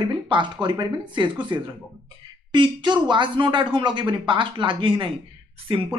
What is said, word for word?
परिबेनी past करि परिबेनी says को says रहइबो teacher was not at home लगेबेनी past लागे ही नाही सिंपल